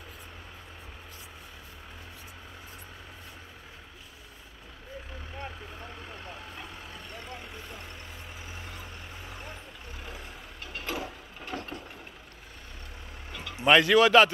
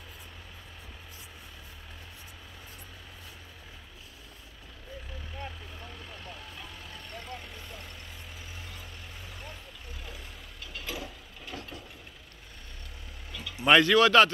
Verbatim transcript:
Mai zi o dată.